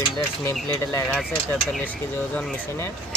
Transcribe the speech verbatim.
Builders name প্লেটে লেখা আছে তেতাল্লিশ কেজি ওজন মেশিনে।